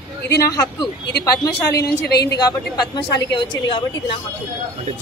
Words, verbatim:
ఇది నా హక్కు. ఇది పద్మశాలి నుంచి వేయింది కాబట్టి పద్మశాలికే వచ్చింది కాబట్టి ఇది నా హక్కు.